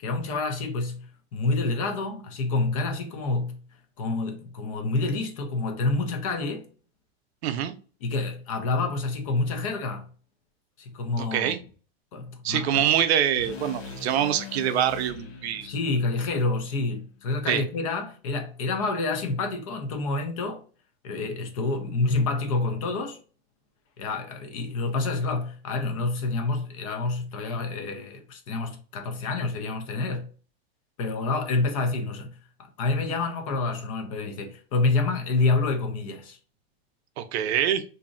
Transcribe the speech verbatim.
que era un chaval así, pues muy delgado, así con cara así como, como, como muy de listo, como de tener mucha calle, Ujú. y que hablaba pues así con mucha jerga, así Ok. como... Sí, como muy de, bueno, les llamamos aquí de barrio, muy... Sí, callejero, sí. Jerga Sí. callejera, era, era amable, era simpático en todo momento, eh, estuvo muy simpático con todos. Ya, y lo que pasa es que, claro, a ver, nosotros teníamos, éramos todavía, eh, pues teníamos catorce años, debíamos tener. Pero claro, él empezó a decirnos, a a mí me llaman, no me acuerdo ahora su nombre, pero dice, pues me llaman el diablo de comillas. Ok.